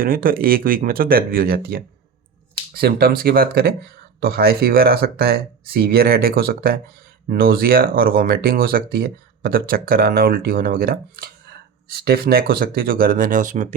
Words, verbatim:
हुई तो एक वीक में तो डेथ भी हो जाती है। सिम्टम्स की बात करें तो हाई फीवर आ सकता है, सीवियर हेडेक हो सकता है, नोजिया और वॉमिटिंग हो सकती है, मतलब चक्कर आना, उल्टी होना वगैरह, स्टिफ नेक हो सकती है, जो गर्दन है उसमें